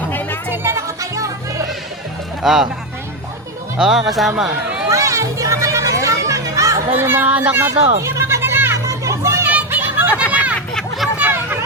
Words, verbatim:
Kailangan na lang kayo. Ah. Oo, kasama. Why? Hindi ka kaya kasama. Ito yung mga anak na to.